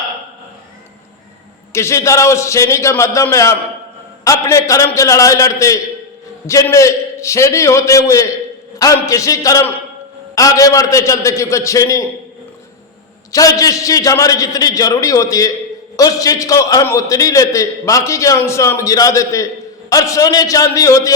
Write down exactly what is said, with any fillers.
किसी तरह उस छेनी के मध्यम में हम अपने कर्म की लड़ाई लड़ते, जिनमें छेनी होते हुए हम किसी कर्म आगे बढ़ते चलते, क्योंकि छेनी चाहे जिस चीज हमारी जितनी जरूरी होती है उस चीज को हम उतनी लेते, बाकी के अंशों हम गिरा देते। और सोने चांदी होती है